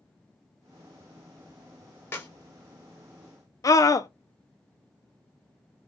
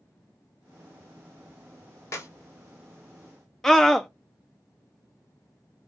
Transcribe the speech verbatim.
Ah!